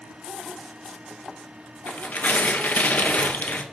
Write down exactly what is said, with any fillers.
(no speech)